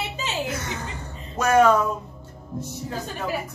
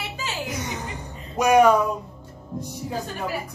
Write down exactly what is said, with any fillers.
Well, she doesn't know.